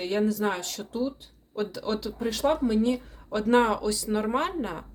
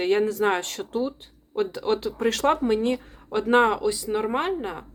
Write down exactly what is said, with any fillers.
Я не знаю, що тут. От, от прийшла б мені одна ось нормальна,